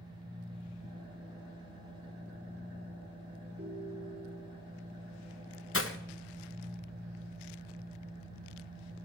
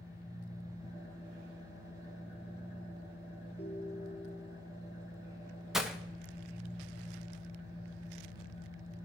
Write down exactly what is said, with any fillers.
(no speech)